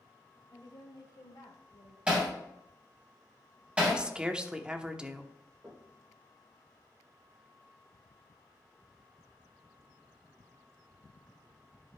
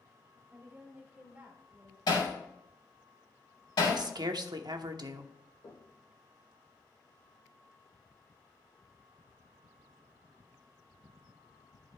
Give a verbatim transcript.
I scarcely ever do.